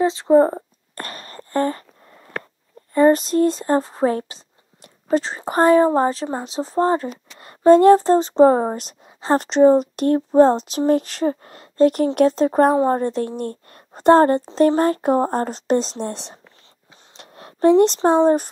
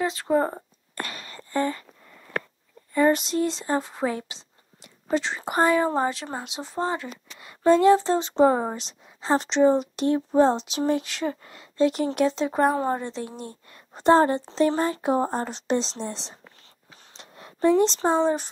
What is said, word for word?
Here's were uh, heresies of grapes, which require large amounts of water. Many of those growers have drilled deep wells to make sure they can get the groundwater they need. Without it, they might go out of business. Many smaller